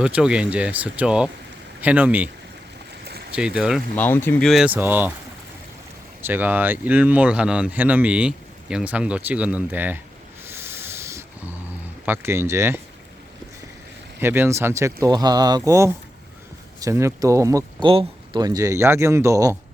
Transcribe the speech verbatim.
저쪽에 이제 서쪽 해넘이 저희들 마운틴뷰에서 제가 일몰하는 해넘이 영상도 찍었는데 어, 밖에 이제 해변 산책도 하고 저녁도 먹고 또 이제 야경도